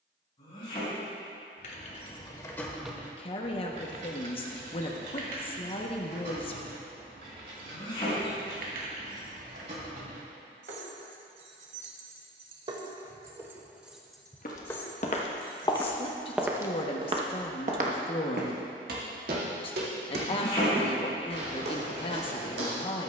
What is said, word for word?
Carry out the things when a quick sliding noise. It slapped its cord and was falling to the floor. An atrophy or mental incapacity or high